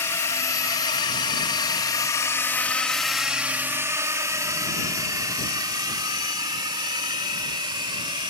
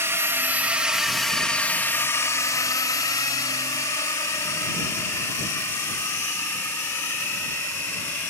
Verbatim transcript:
(no speech)